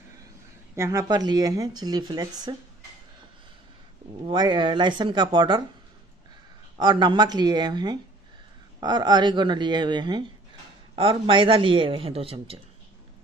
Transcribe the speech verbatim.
यहाँ पर लिए हैं चिली फ्लेक्स, लहसुन का पाउडर और नमक लिए हैं और ऑरिगेनो लिए हुए हैं और मैदा लिए हुए हैं दो चमचे।